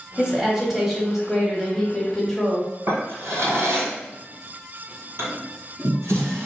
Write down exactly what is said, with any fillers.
His agitation was greater than he could control.